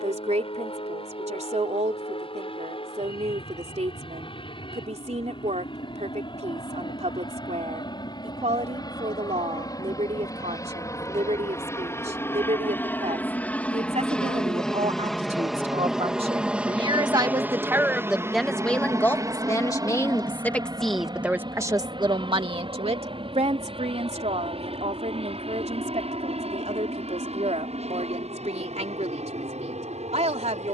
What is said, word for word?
Those great principles, which are so old for the thinker, so new for the statesman, could be seen at work in perfect peace on the public square. Equality before the law, liberty of conscience, liberty of speech, liberty of the press, the accessibility of all aptitudes to all function. For years I was the terror of the Venezuelan Gulf, the Spanish Main, and the Pacific Seas, but there was precious little money into it. France, free and strong, had offered an encouraging spectacle to the other peoples of Europe. Morgan, springing angrily to his feet. I'll have your